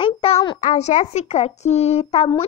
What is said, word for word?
Então, a Jéssica, que tá muito